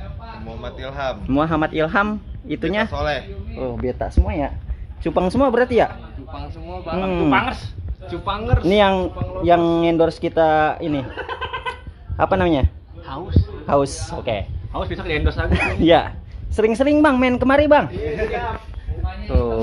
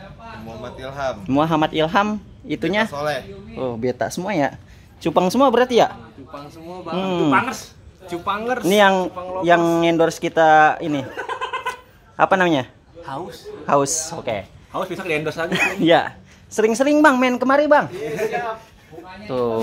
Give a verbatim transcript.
Muhammad Ilham. Muhammad Ilham itunya? Beta Soleh. Oh, beta semua ya. Cupang semua berarti ya? Cupang semua, Bang. Hmm. Cupangers. Cupangers. Ini yang yang endorse kita ini. Apa namanya? Haus. Haus. Oke. Okay. Haus bisa di endorse lagi. Iya. Sering-sering Bang main kemari Bang. Tuh.